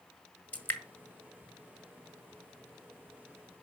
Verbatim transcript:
(no speech)